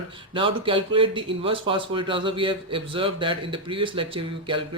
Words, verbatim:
Now to calculate the inverse fast Fourier transform, we have observed that in the previous lecture we calculated